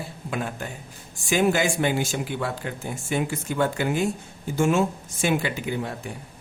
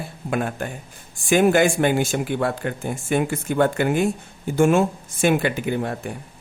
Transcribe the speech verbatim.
बनाता है। Same guys magnesium की बात करते हैं। सेम किसकी बात करेंगे, ये दोनों सेम कैटेगरी में आते हैं।